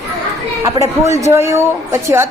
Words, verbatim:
આપણે ફૂલ જોયું, પછી